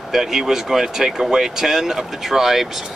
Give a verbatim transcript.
that he was going to take away ten of the tribes